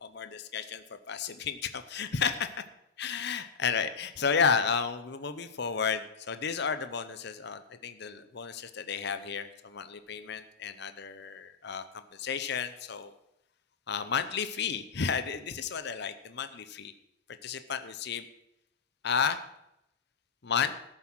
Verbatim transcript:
of our discussion for passive income. All right. So yeah, um, moving forward. So these are the bonuses. Uh, I think the bonuses that they have here. So monthly payment and other uh, compensation. So uh, monthly fee. This is what I like. The monthly fee. Participant receive a month